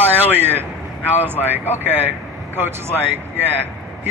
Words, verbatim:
Elliott. And I was like, okay. Coach was like, yeah.